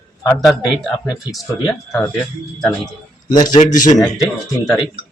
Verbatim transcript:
Further date আপনি fix করিয়া তাহলে জানাই দিন। নেক্সট ডেট দিছেন? এক ডেট তিন তারিখ